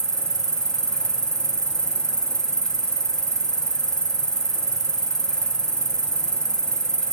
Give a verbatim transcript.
(no speech)